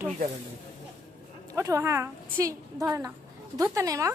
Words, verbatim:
ওঠো হ্যাঁ ছি ধরে না ধরতে নেই মা